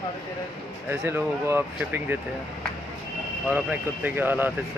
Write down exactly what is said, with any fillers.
ऐसे लोगों को आप शिपिंग देते हैं और अपने कुत्ते के हालात